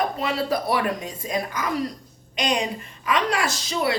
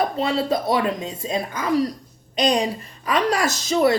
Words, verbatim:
one of the ornaments, and I'm and I'm not sure